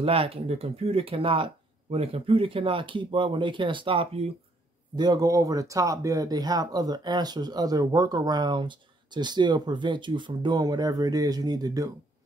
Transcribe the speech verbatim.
lacking. The computer cannot, when the computer cannot keep up, when they can't stop you, they'll go over the top. They they have other answers, other workarounds to still prevent you from doing whatever it is you need to do.